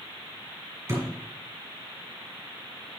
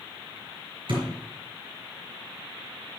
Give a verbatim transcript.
(no speech)